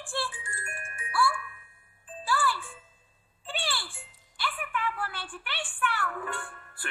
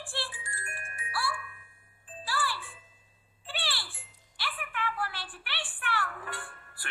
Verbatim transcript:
Um, dois, três. Essa tábua mede três saltos.